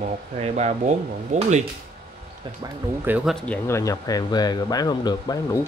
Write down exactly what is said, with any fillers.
một, hai, ba, bốn, còn bốn ly. Đây, bán đủ kiểu hết, dạng là nhập hàng về rồi bán không được, bán đủ